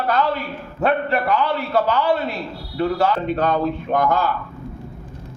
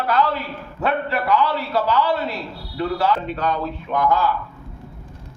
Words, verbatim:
काली भद्रकाली कपालिनी दुर्गा स्वाहा।